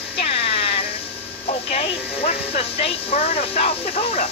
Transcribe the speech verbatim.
Okay, what's the state bird of South Dakota?